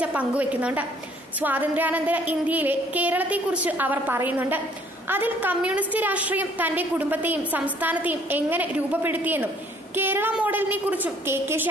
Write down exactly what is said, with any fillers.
പങ്കുവെക്കുന്നുണ്ട്. സ്വാതന്ത്ര്യാനന്തര ഇന്ത്യയിലെ കേരളത്തെക്കുറിച്ച് അവർ പറയുന്നുണ്ട്. അതിൽ കമ്മ്യൂണിസ്റ്റ് രാഷ്ട്രീയം തന്റെ കുടുംബത്തെയും സംസ്ഥാനത്തെയും എങ്ങനെ രൂപപ്പെടുത്തിയെന്നും കേരള മോഡലിനെ കുറിച്ചും കെ കെ